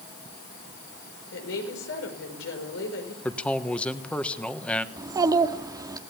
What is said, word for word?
It may be said of him generally that he... Her tone was impersonal and... I do.